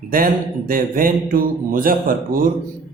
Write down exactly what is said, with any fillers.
Then they went to Muzaffarpur